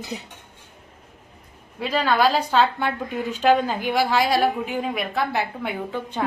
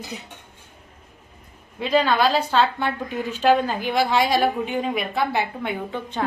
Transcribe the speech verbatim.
ವಿಡಿಯೋನ ಅವೆಲ್ಲ ಸ್ಟಾರ್ಟ್ ಮಾಡಿಬಿಟ್ಟಿವ್ರಿ ಇಷ್ಟ ಬಂದಾಗ. ಇವಾಗ hi hello good evening, welcome back to my YouTube channel.